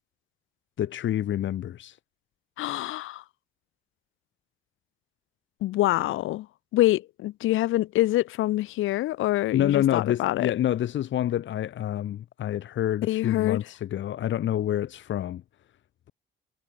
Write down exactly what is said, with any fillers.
The tree remembers. Wow. Wait, do you have an is it from here or No, you no, just no. thought This, about yeah, it? no, this is one that I um I had heard a That you few heard? months ago. I don't know where it's from.